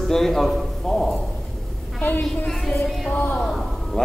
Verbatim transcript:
day of fall. Happy first day of fall.